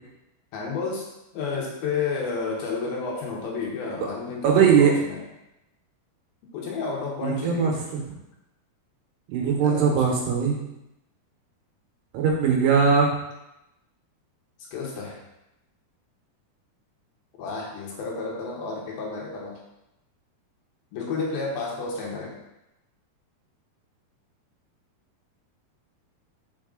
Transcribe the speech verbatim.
Animals इस पे अ, चालू करने का ऑप्शन होता भी है क्या? आई डोंट थिंक अबे ये ऑप्शन है। कुछ नहीं, आउट ऑफ ये पॉइंट क्या चाहिए। पास था? ये कौन सा पास था भाई? अरे मिल गया। स्किल्स का है। वाह, यूज करो करो करो और एक और मैंने करो। बिल्कुल जो प्लेयर पास फर्स्ट टाइम करे।